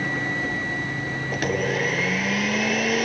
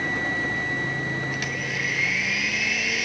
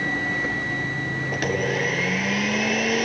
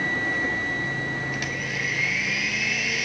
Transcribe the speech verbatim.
(no speech)